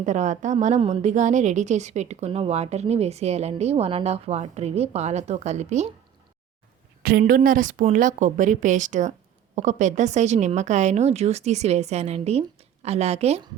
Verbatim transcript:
తర్వాత మనం ముందుగానే రెడీ చేసి పెట్టుకున్న వాటర్ని వేసేయాలండి. వన్ అండ్ హాఫ్ వాటర్ ఇవి పాలతో కలిపి. రెండున్నర స్పూన్ల కొబ్బరి పేస్ట్, ఒక పెద్ద సైజు నిమ్మకాయను జ్యూస్ తీసి వేసానండి. అలాగే